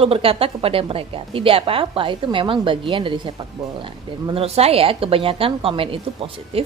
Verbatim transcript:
berkata kepada mereka, tidak apa-apa, itu memang bagian dari sepak bola. Dan menurut saya kebanyakan komen itu positif